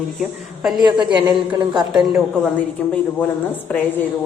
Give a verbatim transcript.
പല്ലിയൊക്കെ ജനലുകളും കർട്ടനിലും ഒക്കെ വന്നിരിക്കുമ്പോൾ ഇതുപോലെ ഒന്ന് സ്പ്രേ ചെയ്ത്